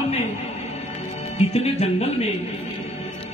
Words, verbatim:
इतने जंगल में